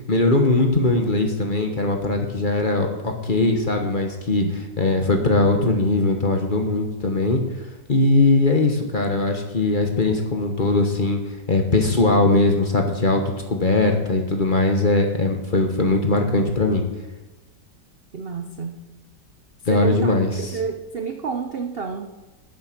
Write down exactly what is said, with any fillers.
Melhorou muito o meu inglês também, que era uma parada que já era ok, sabe? Mas que é, foi para outro nível, então ajudou muito também. E é isso, cara. Eu acho que a experiência como um todo, assim, é pessoal mesmo, sabe? De autodescoberta e tudo mais, é, é- foi, foi muito marcante pra mim. Que massa. Da Você, hora então, demais. você você me conta então.